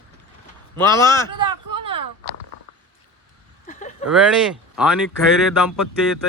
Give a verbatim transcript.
मामा दाखव ना. वेळी आणि खैरे दाम्पत्य येत